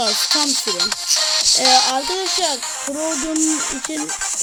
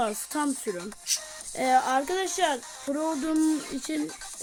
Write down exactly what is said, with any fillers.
Tam sürüm. Ee, arkadaşlar pro olduğum için